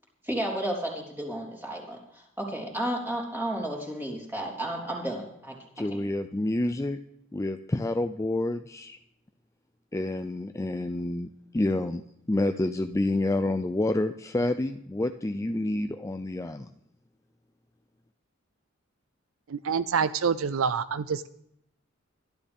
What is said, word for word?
Figure out what else I need to do on this island. Okay, I I, I don't know what you need, Scott. I'm I'm done. I, I So can't. we have music, we have paddle boards, and and you know methods of being out on the water. Fabi, what do you need on the island? An anti-children law. I'm just